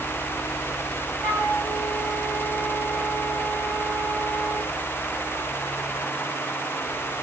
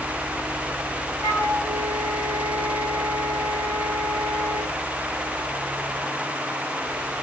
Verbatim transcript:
(no speech)